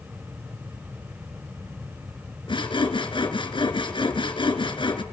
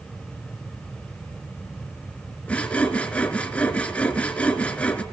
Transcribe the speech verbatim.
(no speech)